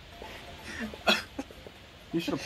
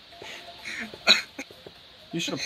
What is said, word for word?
You should have